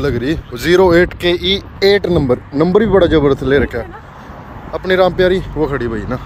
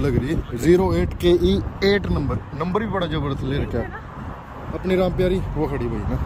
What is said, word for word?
लग रही zero eight के ई एट नंबर नंबर भी बड़ा जबरदस्त ले रखा है। अपनी राम प्यारी वो खड़ी भाई ना।